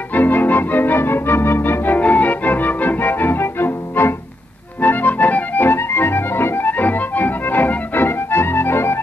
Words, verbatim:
(no speech)